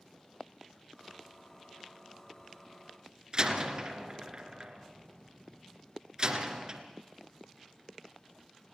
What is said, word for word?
(no speech)